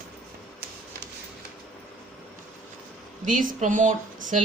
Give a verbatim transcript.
These promote cell